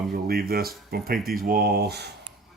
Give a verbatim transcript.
I'm gonna leave this, gonna paint these walls.